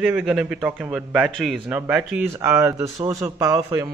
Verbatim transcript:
Today we're going to be talking about batteries. Now batteries are the source of power for your